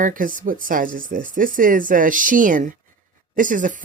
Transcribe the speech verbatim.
Because what size is this? This is a Shein. This is a